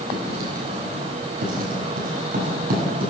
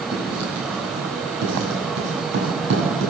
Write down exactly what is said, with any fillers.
(no speech)